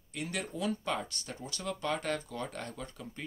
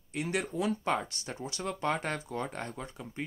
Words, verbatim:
in their own parts, that whatsoever part I have got, I have got complete